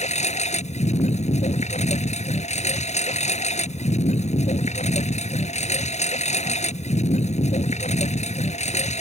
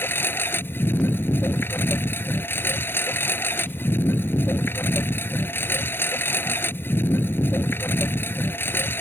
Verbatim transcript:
(no speech)